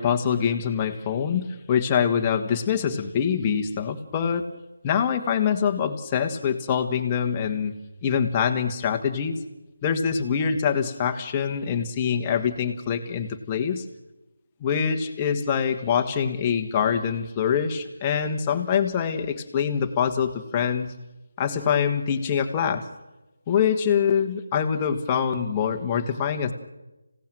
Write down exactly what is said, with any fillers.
puzzle games on my phone, which I would have dismissed as a baby stuff, but now I find myself obsessed with solving them and even planning strategies. There's this weird satisfaction in seeing everything click into place, which is like watching a garden flourish. And sometimes I explain the puzzle to friends as if I'm teaching a class, which is, I would have found more mortifying as